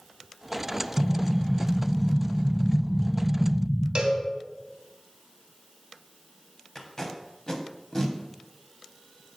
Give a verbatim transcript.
(no speech)